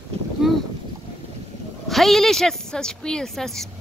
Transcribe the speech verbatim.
Highly suspicious.